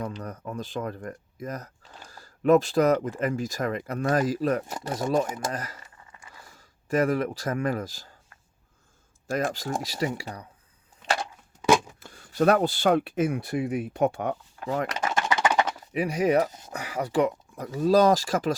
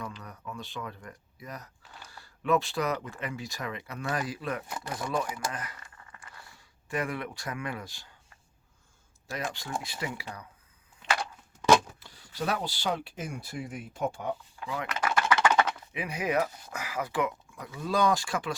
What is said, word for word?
on the on the side of it. Yeah, lobster with embuteric, and they look. There's a lot in there. They're the little ten millers. They absolutely stink now. So that will soak into the pop-up, right? In here, I've got a last couple of